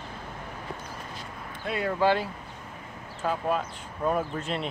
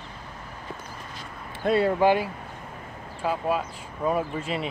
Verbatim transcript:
Hey everybody, Cop Watch, Roanoke, Virginia.